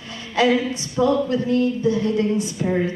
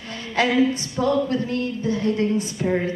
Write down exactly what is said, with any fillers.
and spoke with me the hidden spirit.